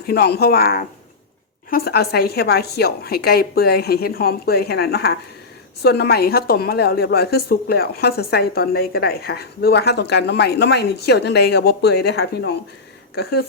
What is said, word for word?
พี่น้องเพราะว่าเขาเอาใส่แค่ว่าเคี่ยวให้ไก่เปื่อยให้เห็ดหอมเปื่อยแค่นั้นเนาะค่ะส่วนน้ำใหม่เขาต้มมาแล้วเรียบร้อยคือสุกแล้วเขาจะใส่ตอนใดก็ได้ค่ะหรือว่าถ้าต้องการน้ำใหม่น้ำใหม่นี่เคี่ยวจังใดกับบ่เปื่อยได้ค่ะพี่น้องก็คือ